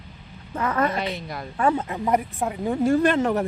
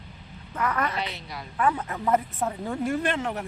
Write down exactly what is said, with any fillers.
మరీ సరే నువ్వు నువ్వే అన్నావు కదా